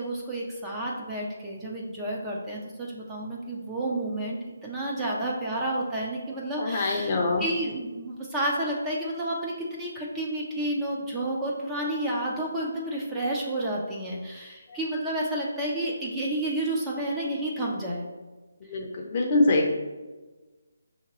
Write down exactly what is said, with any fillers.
जब उसको एक साथ बैठ के जब एन्जॉय करते हैं, तो सच बताऊँ ना कि वो मोमेंट इतना ज़्यादा प्यारा होता है ना कि मतलब आई नो। कि सा ऐसा लगता है कि मतलब अपनी कितनी खट्टी-मीठी नोक-झोंक और पुरानी यादों को एकदम रिफ्रेश हो जाती हैं, कि मतलब ऐसा लगता है कि यही ये जो समय है ना, यहीं थम जाए। बिल्कुल, बिल्कुल सही।